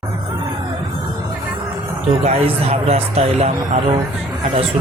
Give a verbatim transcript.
তো guys half রাস্তা এলাম, আরও হাঁটা শুরু